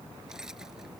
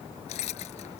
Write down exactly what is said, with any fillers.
(no speech)